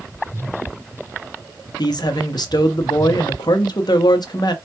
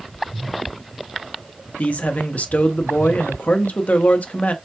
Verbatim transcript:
These having bestowed the boy in accordance with their lord's command,